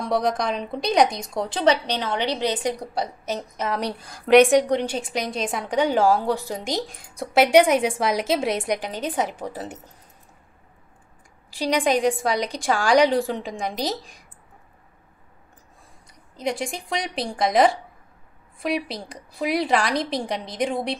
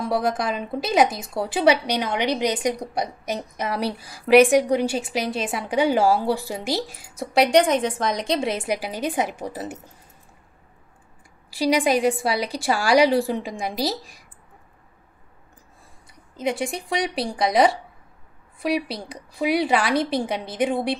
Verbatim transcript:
కాంబోగా కావాలనుకుంటే ఇలా తీసుకోవచ్చు. బట్ నేను already bracelet I mean bracelet గురించి ఎక్స్ప్లెయిన్ చేశాను కదా, లాంగ్ వస్తుంది. సో పెద్ద సైజెస్ వాళ్ళకే బ్రేస్లెట్ అనేది సరిపోతుంది. చిన్న సైజెస్ వాళ్ళకి చాలా లూజ్ ఉంటుందండి. ఇది వచ్చేసి full pink colour, full pink, full రాణి పింక్ అండి. ఇది రూబీ